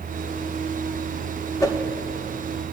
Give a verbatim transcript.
(no speech)